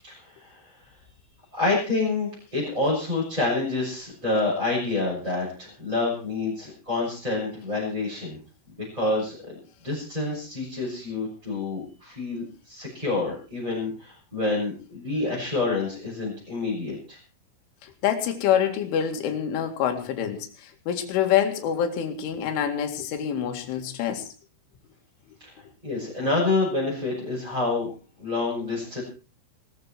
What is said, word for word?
I think it also challenges the idea that love needs constant validation because uh, distance teaches you to feel secure even when reassurance isn't immediate. That security builds inner confidence, which prevents overthinking and unnecessary emotional stress. Yes, another benefit is how long distance